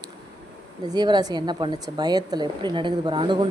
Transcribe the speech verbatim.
இந்த ஜீவராசி என்ன பண்ணுச்சு, பயத்தில் எப்படி நடுங்குது பாரு. அணுகுண்டு